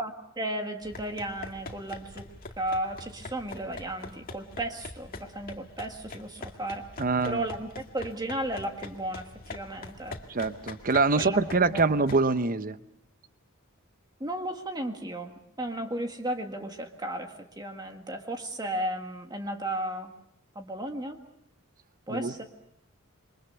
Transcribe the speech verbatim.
fatte vegetariane con la zucca, cioè ci sono mille varianti, col pesto, lasagne col pesto si possono fare, ah. però la ricetta originale è la più buona effettivamente. Certo, che la, non so perché la chiamano bolognese. Non lo so neanch'io, è una curiosità che devo cercare effettivamente, forse mh, è nata a Bologna, può uh. essere?